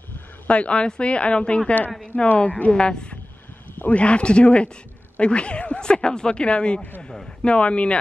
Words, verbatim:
Like, honestly, I don't think that, no, yes, we have to do it. Like, we, Sam's looking at me. No, I mean,